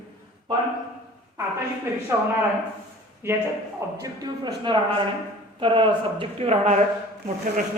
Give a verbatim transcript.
पण आता जी परीक्षा होणार आहे याच्यात ऑब्जेक्टिव्ह प्रश्न राहणार नाही तर सब्जेक्टिव्ह राहणार आहेत मोठे प्रश्न